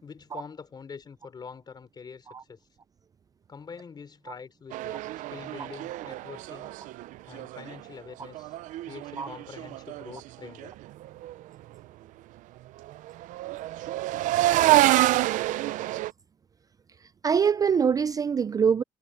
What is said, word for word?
which form the foundation for long term career success. Combining these traits with uh, skill building, networking, and financial awareness Santana, eux, ils ont creates a énormément de pression comprehensive mental growth aussi ce week-end. framework. I have been noticing the global